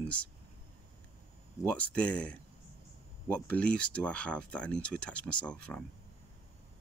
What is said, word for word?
What's there? What beliefs do I have that I need to attach myself from?